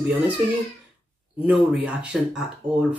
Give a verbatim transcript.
to be honest with you, no reaction at all